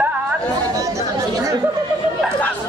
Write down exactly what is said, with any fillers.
Dan